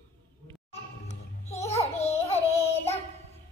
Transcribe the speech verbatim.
Hare Hare